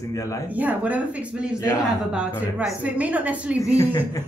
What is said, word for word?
in their life. Yeah, whatever fixed beliefs yeah, they have about correct. it, right? So, so it may not necessarily be